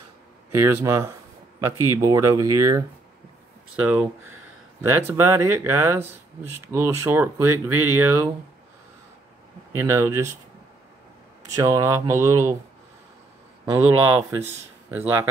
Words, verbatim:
Here's my, my keyboard over here. So that's about it, guys. Just a little short, quick video. You know, just showing off my little my little office. It's like